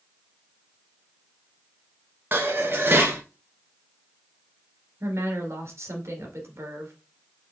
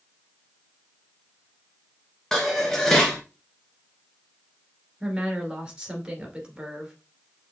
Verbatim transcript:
Her manner lost something of its verve.